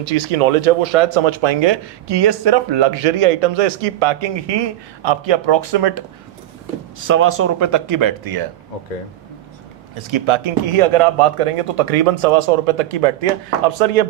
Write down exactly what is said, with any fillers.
चीज की नॉलेज है वो शायद समझ पाएंगे कि ये सिर्फ लग्जरी आइटम्स है, इसकी पैकिंग ही आपकी अप्रोक्सीमेट सवा सौ रुपए तक की बैठती है। Okay okay. इसकी पैकिंग की ही अगर आप बात करेंगे तो तकरीबन सवा सौ रुपए तक की बैठती है। अब सर ये